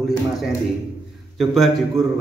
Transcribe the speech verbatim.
lima sentimeter. Coba diukur.